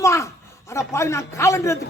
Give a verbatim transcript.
அட பாய் நான் காலண்டர் எடுத்து